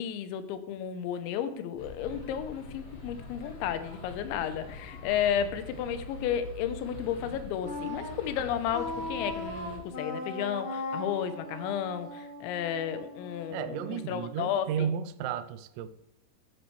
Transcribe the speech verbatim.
eu tô com humor neutro, eu não, tenho, não fico muito com vontade de fazer nada. É, principalmente porque eu não sou muito boa em fazer doce. Mas comida normal, tipo, quem é que não consegue, né? Feijão, arroz, macarrão, é, É, eu um, um me viro, tem estrogonofe. alguns pratos que eu